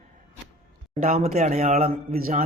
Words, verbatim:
രണ്ടാമത്തെ അടയാളം വിജാതി